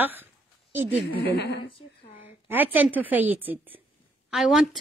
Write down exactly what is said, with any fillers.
إيدي بدل. هات أنتو فايتد. I want